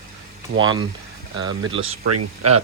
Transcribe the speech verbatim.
one uh, middle of spring, uh,